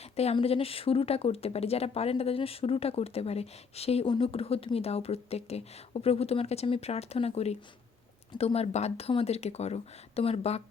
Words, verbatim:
তাই আমরা যেন শুরুটা করতে পারি, যারা পারেন না তারা যেন শুরুটা করতে পারে, সেই অনুগ্রহ তুমি দাও প্রত্যেককে। ও প্রভু, তোমার কাছে আমি প্রার্থনা করি, তোমার বাধ্য আমাদেরকে করো, তোমার বাক্য